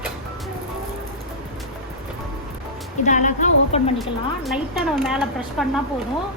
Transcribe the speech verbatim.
இது அழகாக ஓப்பன் பண்ணிக்கலாம். லைட்டாக நம்ம மேலே ப்ரெஷ் பண்ணால் போதும்.